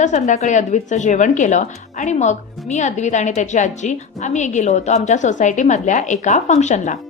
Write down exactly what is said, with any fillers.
संध्याकाळी अद्वितचं जेवण केलं आणि मग मी, अद्वित आणि त्याची आजी आम्ही गेलो होतो आमच्या सोसायटीमधल्या एका फंक्शनला.